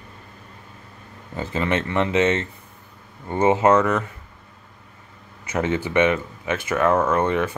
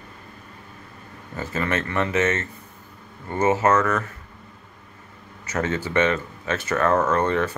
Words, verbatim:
That's going to make Monday a little harder. Try to get to bed an extra hour earlier if